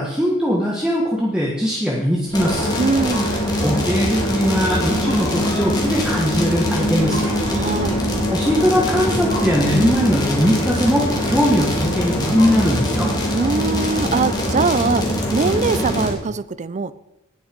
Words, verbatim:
ヒントを出し合うことで知識が身につきます。模型作りは宇宙の特徴をすべて感じられる体験です。星空観察や年前の読み聞かせも興味を続けることになるんですよ。あ、じゃあ年齢差がある家族でも